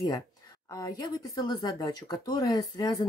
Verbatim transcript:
Я выписала задачу, которая связана